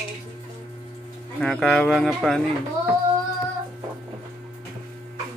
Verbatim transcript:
Nakakawa nga pa ni.